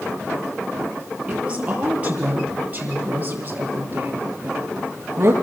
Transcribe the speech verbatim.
It was odd to go to your grocers every day.